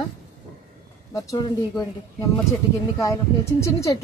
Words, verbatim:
మరి చూడండి, ఇగోండి నిమ్మ చెట్టుకి ఎన్ని కాయలు ఉన్నాయి, చిన్న చిన్న చెట్లు.